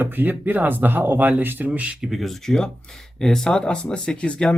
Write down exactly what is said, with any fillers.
yapıyı biraz daha ovalleştirmiş gibi gözüküyor. E, saat aslında sekizgen